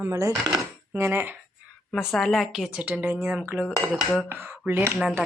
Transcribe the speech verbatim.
നമ്മൾ ഇങ്ങനെ മസാല ആക്കി വെച്ചിട്ടുണ്ട്. ഇനി നമുക്ക് ഇതൊക്കെ ഉള്ളി ഇടണം.